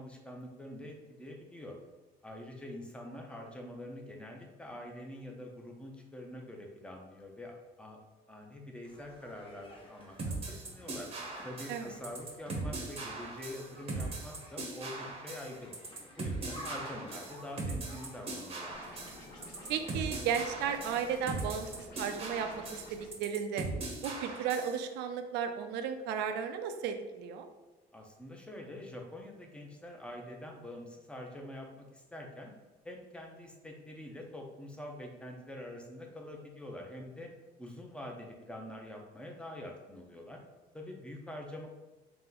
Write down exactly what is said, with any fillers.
alışkanlıklarını da etkileyebiliyor. Ayrıca insanlar harcamalarını genellikle ailenin ya da grubun çıkarına göre planlıyor ve a- ani bireysel kararlar almaktan kaçınıyorlar. Tabii Evet. tasarruf yapmak ve geleceğe yatırım yapmak da oldukça yaygın. Bu yüzden harcamalarda daha temkinli davranıyorlar. Peki gençler aileden bağımsız harcama yapmak istediklerinde bu kültürel alışkanlıklar onların kararlarını nasıl etkiliyor? Aslında şöyle, Japonya'da gençler aileden bağımsız harcama yapmak isterken hem kendi istekleriyle toplumsal beklentiler arasında kalabiliyorlar hem de uzun vadeli planlar yapmaya daha yatkın oluyorlar. Tabii büyük harcama